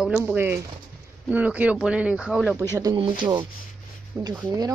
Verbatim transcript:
Jaulón porque no los quiero poner en jaula, pues ya tengo mucho mucho jilguero.